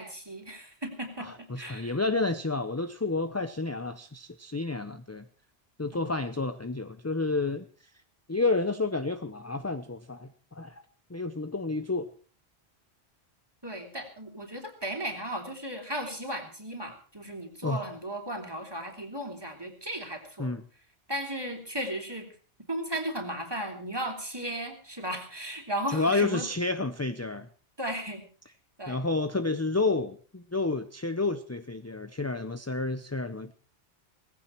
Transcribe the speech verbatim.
期。啊，不是，也不叫倦怠期吧，我都出国快十年了，十十十一年了，对，就做饭也做了很久，就是一个人的时候感觉很麻烦做饭，哎，没有什么动力做。对，但我觉得北美还好，就是还有洗碗机嘛，就是你做了很哦，多罐瓢勺还可以用一下，我觉得这个还不错。嗯，但是确实是中餐就很麻烦，你要切是吧？然主要就是后什么切很费劲儿，对然对后特别是肉，肉切肉是最费劲儿，切点儿什么丝儿，切点儿什么